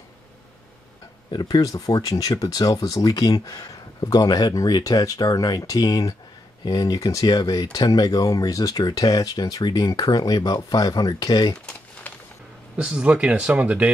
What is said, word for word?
It appears the Fortune chip itself is leaking. I've gone ahead and reattached R nineteen, and you can see I have a ten mega ohm resistor attached, and it's reading currently about five hundred K. This is looking at some of the data